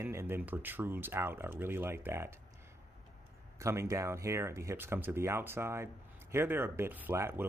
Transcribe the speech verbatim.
and then protrudes out. I really like that. Coming down here, the hips come to the outside. Here they're a bit flat. What